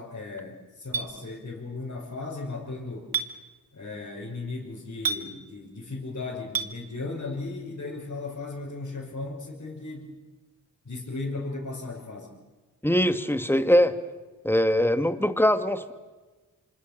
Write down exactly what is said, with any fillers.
é, sei lá, você evolui na fase matando é, inimigos de, de dificuldade mediana ali, e daí no final da fase vai ter um chefão que você tem que destruir para poder passar de fase. Isso, isso aí. É, é, no, no caso, vamos